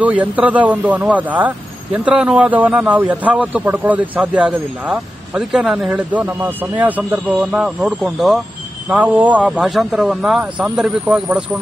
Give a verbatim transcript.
ಯಂತ್ರದ ಒಂದು ಅನುವಾದ ಯಂತ್ರ ಅನುವಾದವನ್ನ ನಾವು ಯಥಾವತ್ತು ಪಡ್ಕೊಳ್ಳೋದಕ್ಕೆ ಸಾಧ್ಯ ಆಗೋದಿಲ್ಲ. ಅದಕ್ಕೆ ನಾನು ಹೇಳಿದ್ದು ನಮ್ಮ ಸಮಯ ಸಂದರ್ಭವನ್ನ ನೋಡಿಕೊಂಡು ನಾವು ಆ ಭಾಷಾಂತರವನ್ನ ಸಾಂದರ್ಭಿಕವಾಗಿ ಬಳಸಿಕೊಂಡು